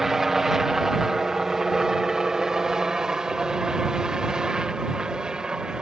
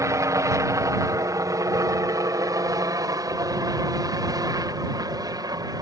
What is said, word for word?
(no speech)